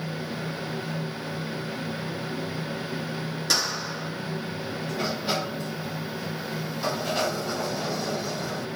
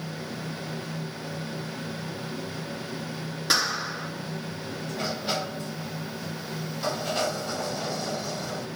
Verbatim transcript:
(no speech)